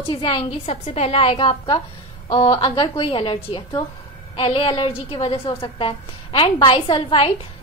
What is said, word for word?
चीजें आएंगी। सबसे पहला आएगा आपका अगर कोई एलर्जी है तो एल ए एलर्जी की वजह से हो सकता है, एंड बाइसल्फाइड